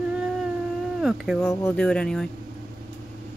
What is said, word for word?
Uh, okay, well, we'll do it anyway.